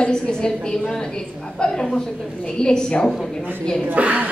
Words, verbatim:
Parece que sea el tema, eh, va a haber almuerzo en la iglesia, ojo que no tiene.